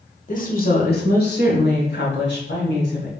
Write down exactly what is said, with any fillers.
This result is most certainly accomplished by means of